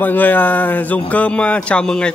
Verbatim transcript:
Mọi người à, dùng cơm à, chào mừng ngày